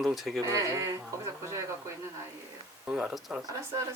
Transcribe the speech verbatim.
운동 체계가지고. 네, 네. 아. 거기서 구조해 갖고 있는 아이예요. 응, 알았어, 알았어. 알았어, 알았어.